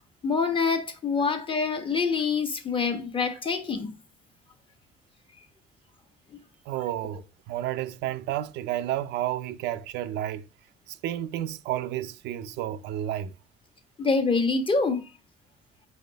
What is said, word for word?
Monet water lilies were breathtaking. Oh, Monet is fantastic. I love how he captured light. His paintings always feel so alive. They really do.